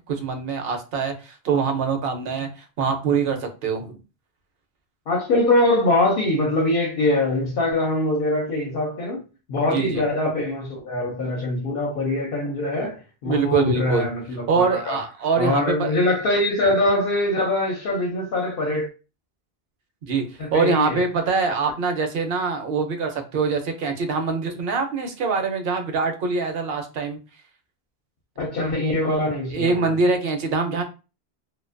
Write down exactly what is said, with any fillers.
कुछ मन में आस्था है तो वहाँ मनोकामनाएं वहाँ पूरी कर सकते हो। आजकल तो और बहुत ही मतलब ये इंस्टाग्राम वगैरह के हिसाब से ना बहुत जी ही जी ज्यादा फेमस हो गया है उत्तराखंड। पूरा पर्यटन जो है वो बिल्कुल उठ रहा बिल्कुल। है मतलब और पूरा। और यहाँ पे और ब- मुझे लगता है ये ज्यादा से ज्यादा इसका बिजनेस सारे पर्यटन जी। पे और ही यहाँ है। पे पता है आप ना जैसे ना वो भी कर सकते हो, जैसे कैंची धाम मंदिर सुना है आपने इसके बारे में, जहाँ विराट कोहली आया था लास्ट टाइम। अच्छा नहीं, ये वाला नहीं सुना एक मैंने। मंदिर है कैंची धाम, जहाँ